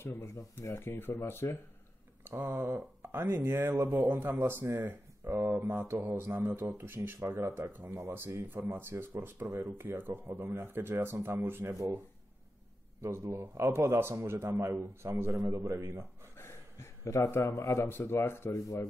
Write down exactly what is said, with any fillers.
Sú možno nejaké informácie? Uh, ani nie, lebo on tam vlastne uh, má toho známeho, toho tuším švagra, tak on mal asi informácie skôr z prvej ruky ako odo mňa, keďže ja som tam už nebol dosť dlho. Ale povedal som mu, že tam majú samozrejme dobré víno. Rátam Adam Sedlák, ktorý bol aj